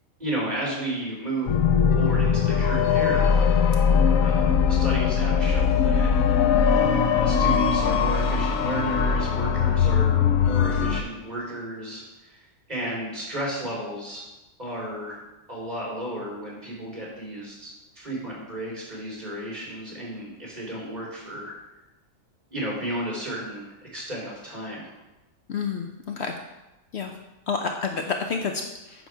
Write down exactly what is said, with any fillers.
You know, as we move forward into the current era, um, studies have shown that uh, students are more efficient learners, workers are more efficient workers, and stress levels are a lot lower when people get these frequent breaks for these durations and if they don't work for, you know, beyond a certain extent of time. Mm, okay. Yeah. Well, I, I, I think that's